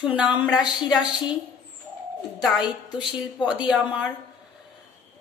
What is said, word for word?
সুনাম রাশি রাশি দায়িত্বশীল পদে আমার